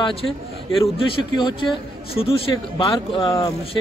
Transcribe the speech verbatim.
আছে। এর উদ্দেশ্য কি হচ্ছে, শুধু সে বার সে